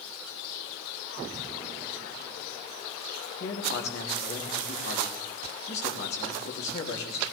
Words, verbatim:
Here are the pots now, ready to be potted. Use the pots now with the snare brushes.